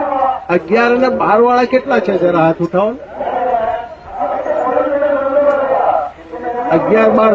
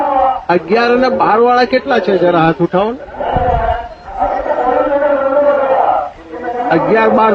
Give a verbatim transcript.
અગિયાર અને બાર વાળા કેટલા છે? જરા હાથ ઉઠાવો. અગિયાર બાર